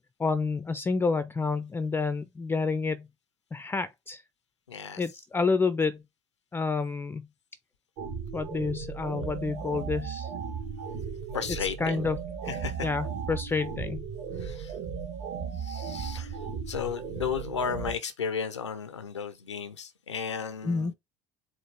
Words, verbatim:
on a single account and then getting it hacked. It's Yes. a little bit um what do you s- uh what do you call this? It's kind Frustrating. of, yeah, frustrating. So those were my experience on on those games, and Mhm.